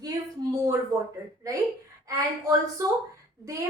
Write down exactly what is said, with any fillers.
give more water, right? And also they